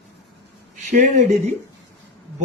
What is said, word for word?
shade అనేది